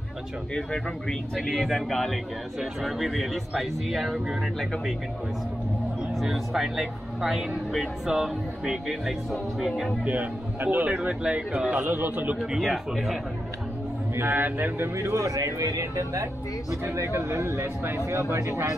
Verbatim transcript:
Achha. It's made from green chilies and garlic, yeah. So it's going to be really spicy, and we've given it like a bacon twist. So you'll find like fine bits of bacon, like soaked bacon. Yeah. And coated the, with like. Uh, the colors also look beautiful. Yeah. yeah. And then, then we do a red variant in that, which is like a little less spicier, but it has